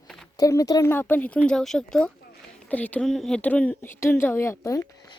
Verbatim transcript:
तर मित्रांनो आपण इथून जाऊ शकतो. तर इथून इथून इथून जाऊया आपण.